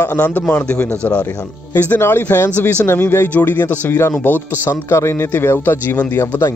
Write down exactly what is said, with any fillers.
ਆਨੰਦ ਮਾਣਦੇ ਹੋਏ ਨਜ਼ਰ ਆ ਰਹੇ ਹਨ। ਇਸ ਦੇ ਨਾਲ ਹੀ ਫੈਨਸ ਵੀ ਇਸ ਨਵੀਂ ਵਿਆਹੀ ਜੋੜੀ ਦੀਆਂ ਤਸਵੀਰਾਂ ਨੂੰ ਬਹੁਤ ਪਸੰਦ ਕਰ ਰਹੇ ਨੇ ਤੇ ਵਿਆਹੁਤਾ ਜੀਵਨ ਦੀਆਂ ਵਧਾਈਆਂ